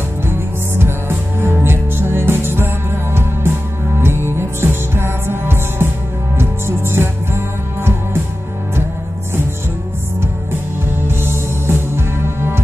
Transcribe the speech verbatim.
blisko, nie czynić dobra i nie przeszkadzać i czuć jak wokół tętni wszystko.